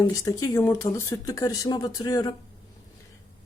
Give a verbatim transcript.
Başlangıçtaki yumurtalı sütlü karışıma batırıyorum.